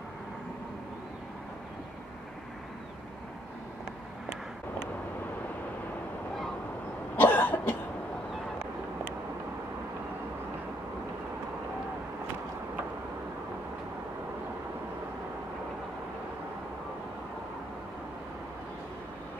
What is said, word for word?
(no speech)